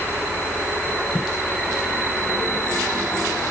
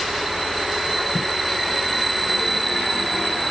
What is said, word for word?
(no speech)